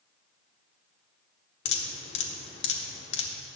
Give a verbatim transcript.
(no speech)